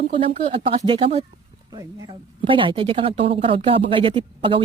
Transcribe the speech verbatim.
Kunam ko at pakas jay kamot. Pwede nga. Pwede nga, ito jay kang agturong karod ka, bagay jay pagawi.